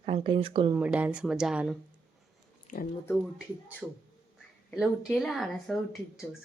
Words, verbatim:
કારણ કે સ્કૂલમાં ડાન્સમાં જવાનું અને હું તો ઉઠી જ છું એટલે ઉઠી એટલે સાડા છ ઉઠી જ છું